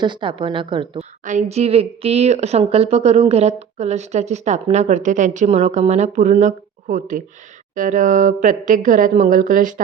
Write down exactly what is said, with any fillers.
स्थापना करतो आणि जी व्यक्ती संकल्प करून घरात कलशाची स्थापना करते त्यांची मनोकामना पूर्ण होते. तर प्रत्येक घरात मंगल कलश